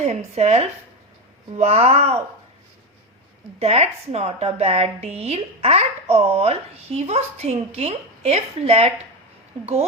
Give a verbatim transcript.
himself, wow, that's not a bad deal at all. He was thinking, if let go